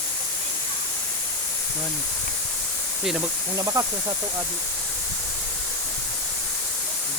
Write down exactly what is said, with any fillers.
Man. Hindi na mag kung nabakak sa to adi.